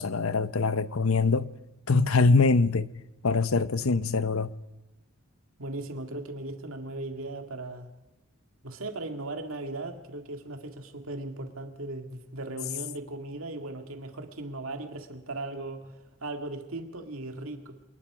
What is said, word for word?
la verdad te la recomiendo totalmente, para serte sincero, bro. Buenísimo, creo que me diste una nueva idea para, no sé, para innovar en Navidad. Creo que es una fecha súper importante de, de reunión, de comida y bueno, qué mejor que innovar y presentar algo, algo distinto y rico.